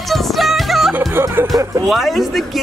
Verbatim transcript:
Hysterical! Why is the game